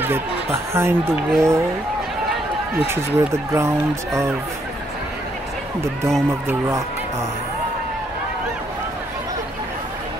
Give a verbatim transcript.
Get behind the wall, which is where the grounds of the Dome of the Rock are.